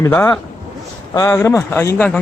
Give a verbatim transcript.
입니다. 아, 그러면 인간 강